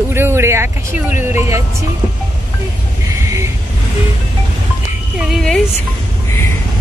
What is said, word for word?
উড়ে উড়ে আকাশে উড়ে উড়ে যাচ্ছি।